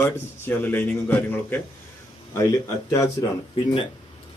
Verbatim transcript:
Stitch ചെയ്യാനുള്ള ലൈനിങ്ങും കാര്യങ്ങളൊക്കെ അതിൽ അറ്റാച്ച്ഡ് ആണ്. പിന്നെ